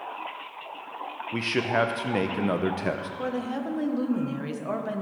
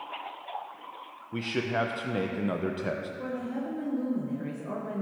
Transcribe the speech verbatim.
We should have to make another test. For the heavenly luminaries are by